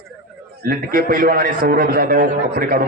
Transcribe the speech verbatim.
लिटके पैलवान आणि सौरभ जाधव कपडे काढून